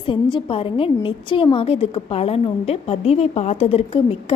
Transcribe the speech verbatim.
செஞ்சு பாருங்கள், நிச்சயமாக இதுக்கு பலன் உண்டு. பதிவை பார்த்ததற்கு மிக்க